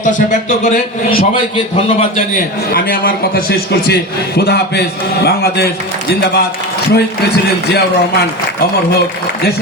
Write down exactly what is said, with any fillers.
প্রত্যাশা ব্যক্ত করে সবাইকে ধন্যবাদ জানিয়ে আমি আমার কথা শেষ করছি। খুদা হাফেজ। বাংলাদেশ জিন্দাবাদ। শহীদ প্রেসিডেন্ট জিয়াউর রহমান অমর হোক।